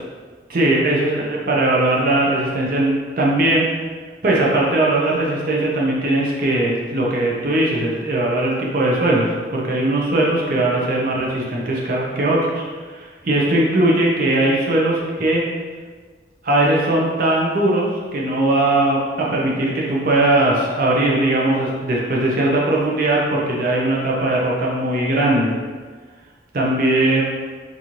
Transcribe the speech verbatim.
Sí, eso es para evaluar la resistencia también, pues aparte de evaluar la resistencia también tienes que, lo que tú dices, evaluar el tipo de suelos, porque hay unos suelos que van a ser más resistentes que otros. Y esto incluye que hay suelos que a veces son tan duros que no va a permitir que tú puedas abrir, digamos, después de cierta profundidad porque ya hay una capa de roca muy grande. También